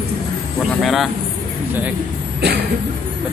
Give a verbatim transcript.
warna merah C X.